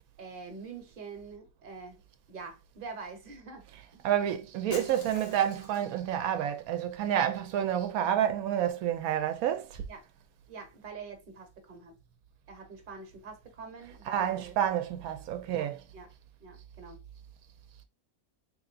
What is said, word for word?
äh, München, äh, ja, wer weiß. Aber wie, wie ist das denn mit deinem Freund und der Arbeit? Also kann er einfach so in Europa arbeiten, ohne dass du den heiratest? Ja, ja, weil er jetzt einen Pass bekommen hat. Er hat einen spanischen Pass bekommen. Ah, einen spanischen Pass, okay. Ja, ja, genau.